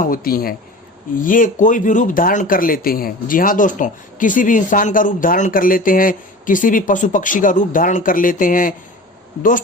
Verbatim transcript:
होती हैं, ये कोई भी रूप धारण कर लेते हैं। जी हाँ दोस्तों, किसी भी इंसान का रूप धारण कर लेते हैं, किसी भी पशु पक्षी का रूप धारण कर लेते हैं। दोस्तों